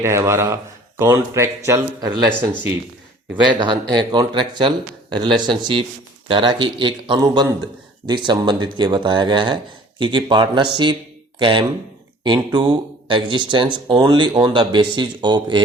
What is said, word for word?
है हमारा contractual relationship. वैधान contractual relationship कह रहा कि एक अनुबंध संबंधित के बताया गया है क्योंकि partnership cam into existence only on the basis of A